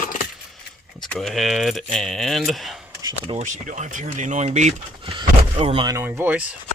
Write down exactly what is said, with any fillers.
let's go ahead and shut the door so you don't have to hear the annoying beep over my annoying voice.